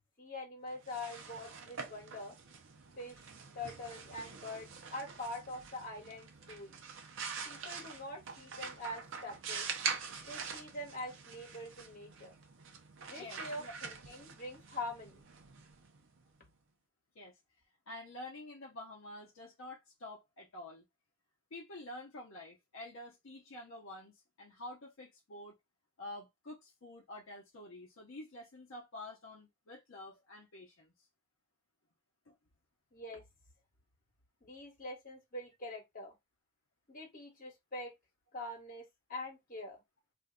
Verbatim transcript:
Sea animals are watched with wonder. Fish, turtles, and birds are part of the island's soul. People do not see them as separate, they see them as neighbors in nature. This way Yes. of thinking brings harmony. Yes, and learning in the Bahamas does not stop at all. People learn from life. Elders teach younger ones and how to fix sport, uh, cooks food, or tell stories. So these lessons are passed on with love and patience. Yes, these lessons build character. They teach respect, calmness, and care.